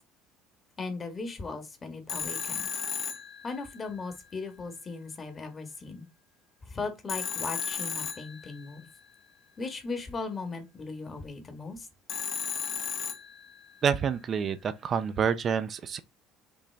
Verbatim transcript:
And the visuals when it awakened. One of the most beautiful scenes I've ever seen. Felt like watching a painting move. Which visual moment blew you away the most? Definitely, the convergence